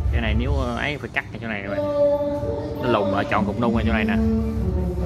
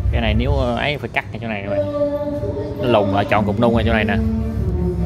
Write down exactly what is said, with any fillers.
Cái này nếu ấy phải cắt cái chỗ này nè, nó lùng lại chọn cục nung ở chỗ này nè.